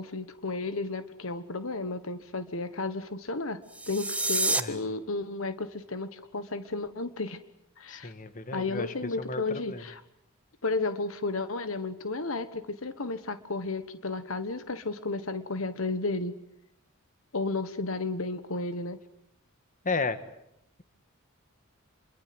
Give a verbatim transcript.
conflito com eles, né? Porque é um problema, eu tenho que fazer a casa funcionar. Tem que ser um, um ecossistema que consegue se manter. Sim, é verdade. Aí eu Eu não acho que tenho esse é o muito maior pra onde ir. problema. Por exemplo, um furão, ele é muito elétrico. E se ele começar a correr aqui pela casa e os cachorros começarem a correr atrás dele? Ou não se darem bem com ele, né? É,